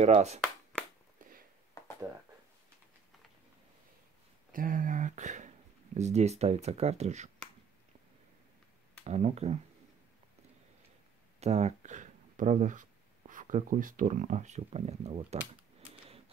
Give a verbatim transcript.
Раз. Так. Так. Здесь ставится картридж. А ну-ка. Так. Правда, в какую сторону? А, все понятно. Вот так.